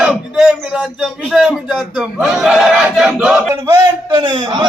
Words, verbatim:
ఇదే మీ రాజ్యం ఇదే మీ జాతం వెంటనే